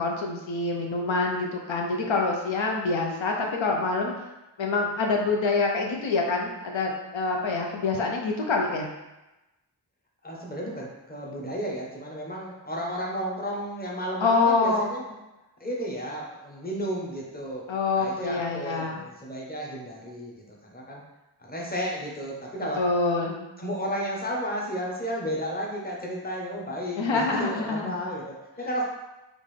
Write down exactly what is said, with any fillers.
konsumsi minuman gitu kan. Jadi kalau siang biasa, tapi kalau malam memang ada budaya kayak gitu ya kan? Ada, eee, apa ya, kebiasaannya gitu kali ya? Eee, sebenarnya bukan ke budaya ya, cuman memang orang-orang nongkrong yang malam-malam kan Oh. biasanya ini ya, minum gitu. Nah itu Oh, yang iya aku yang iya. sebaiknya hindari gitu, karena kan rese gitu. Tapi kalau Betul. ketemu orang yang sama siang-siang beda lagi Kak ceritanya, oh baik gitu, aman gitu. Ya kalau